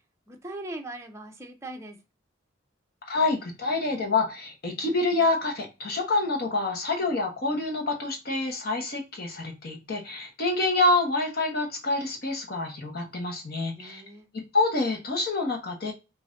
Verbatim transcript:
具体例があれば知りたいです。はい、具体例では、駅ビルやカフェ、図書館などが作業や交流の場として再設計されていて、電源や Wi-Fi が使えるスペースが広がってますね。へえ。一方で、都市の中で